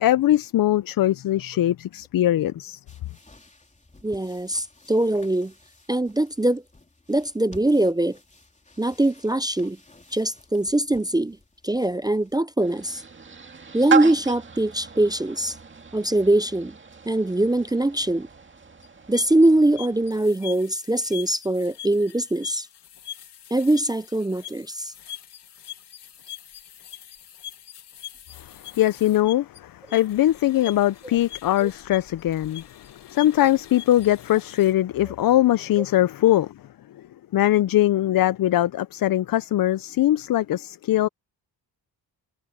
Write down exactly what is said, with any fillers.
Every small choice shapes experience. Yes, totally. And that's the that's the beauty of it. Nothing flashy, just consistency, care, and thoughtfulness. Laundry shop teach patience, observation, and human connection. The seemingly ordinary holds lessons for any business. Every cycle matters. Yes, you know, I've been thinking about peak hour stress again. Sometimes people get frustrated if all machines are full. Managing that without upsetting customers seems like a skill.